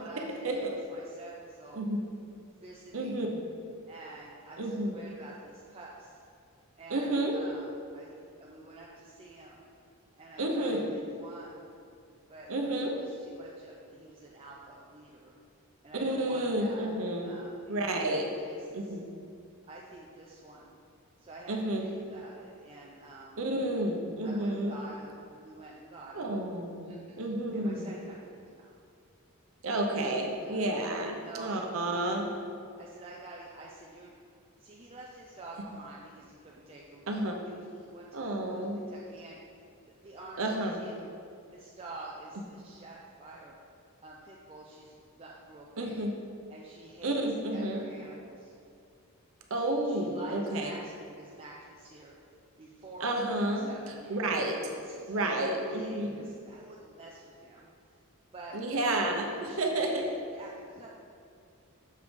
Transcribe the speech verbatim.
was seven years old Mhm. visiting, Mhm. and I was read Mhm. about these pups, and Mhm. um, I and we went up to see him, and I tried to get Mhm. one, but he Mhm. was too much of he was an alpha leader, and I don't want Mm, that. mhm. Um, you know, I think Right. this is Mhm. I think this one. So I had to think Mhm. about it, and um, Mm, I went and mhm. got him. We went and got him, Oh. and my Mhm. son kind of picked him out. Okay. Yeah. Yeah. No, Aw. and I said, I gotta, I said, you're, see, he left his dog behind because he couldn't take him. Uh-huh. He was, he went to Louisville, Oh. Kentucky, and to be honest with Uh-huh. you, this dog is the Shadowfire um, pit bull. She's got real big, Mhm. and she Mm, hates other mhm. animals. She she Oh, likes okay. Max because Max was here before her Uh-huh. seven years, Right. and since he was Right. big, Mhm. this guy wouldn't mess with him. But Yeah. um, she, yeah,